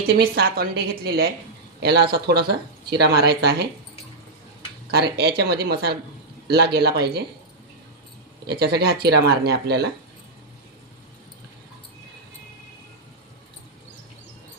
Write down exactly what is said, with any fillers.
इथे मी सात अंडे घेतलेले आहे। याला असा थोडासा चिरा मारायचा आहे कारण याच्यामध्ये मसाला गेला पाहिजे, याच्यासाठी हा चिरा मारणे आपल्याला।